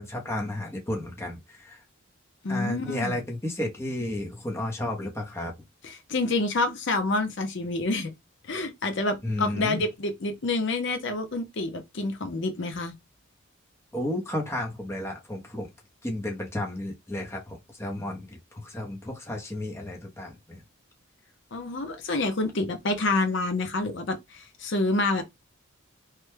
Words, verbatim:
ชอบทานอาหารญี่ปุ่นเหมือนกันอือ่ามีอะไรเป็นมพิเศษที่คุณอ้อชอบหรือเปล่าครับจริงๆชอบแซลมอนซาชิมิเลยอาจจะแบบอืออกแนวดิบๆนิดหนึ่งไม่แน่ใจว่าคุณตีแบบกินของดิบไหมคะโอ้เข้าทางผมเลยละผมผมกินเป็นประจำเลยครับผมแซลมอนพวกแซลพวกซาชิมิอะไรต่างๆเนี่ยอ๋อเพราะส่วนใหญ่คุณติแบบไปทานร้านไหมคะหรือว่าแบบซื้อมาแบบ